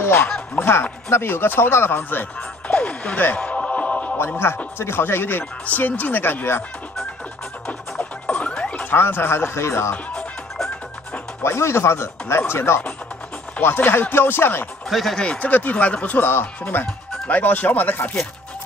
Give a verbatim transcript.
哇，你们看那边有个超大的房子，哎，对不对？哇，你们看这里好像有点仙境的感觉，长城还是可以的啊。哇，又一个房子，来捡到。哇，这里还有雕像哎，可以可以可以，这个地图还是不错的啊，兄弟们，来一包小马的卡片。